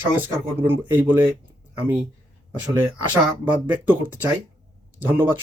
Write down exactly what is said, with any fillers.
সংস্কার করবেন এই বলে আমি আসলে আশাবাদ ব্যক্ত করতে চাই। ধন্যবাদ।